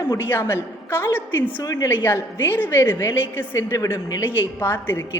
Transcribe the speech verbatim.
முடியாமல் காலத்தின் சூழ்நிலையால் வேறு வேறு வேலைக்கு சென்றுவிடும் நிலையை பார்த்திருக்கிறேன்.